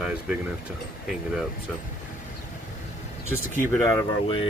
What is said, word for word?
It's big enough to hang it up, so just to keep it out of our way.